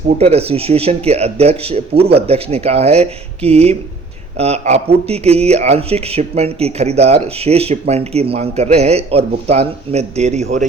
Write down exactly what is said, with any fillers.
exporter association के अध्यक्ष पूर्व अध्यक्ष ने कहा है कि आपूर्ति की आंशिक शिपमेंट की खरीदार शेष शिपमेंट की मांग कर रहे हैं और भुगतान में देरी हो रही